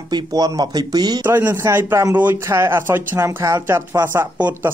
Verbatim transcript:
ปีปอนมาพายปีตรอยหนึ่งไข่ปรามโรยไข่อาศัยชนามขาวจัดภาษาโปรต